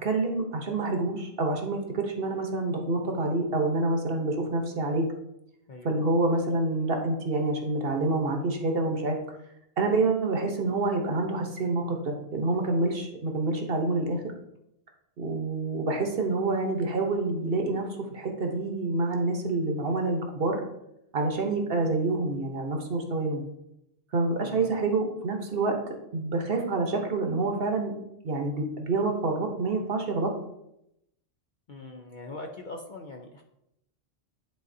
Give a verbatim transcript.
أتكلم عشان ما أحرجوش أو عشان ما يفتكرش إن أنا مثلًا باتنطط عليه أو إن أنا مثلًا باشوف نفسي عليه، أيوه. فاللي هو مثلًا لأ أنتِ يعني عشان متعلمة ومعاكِ شهادة ومش عارف أنا دايمًا باحس إن هو هيبقى عنده حساسية من الموقف ده، لإن هو ما كمّلش ما كمّلش تعليمه للآخر، وباحس إن هو يعني بيحاول يلاقي نفسه في الحتة دي مع الناس ال العُملا الكبار، علشان يبقى زيّهم يعني على نفس مستواهم، فما بابقاش عايزة أحرجه، وفي نفس الوقت باخاف على شكله لإن هو فعلًا يعني بيبقى بيغلط غلطات ما ينفعش يغلطها. إمم، يعني هو أكيد أصلًا يعني